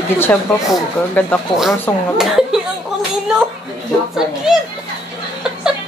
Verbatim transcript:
Gitsab ako, gaganda ko. Langsung nga. Ang kunilo. Sakit.